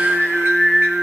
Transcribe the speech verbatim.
(no speech)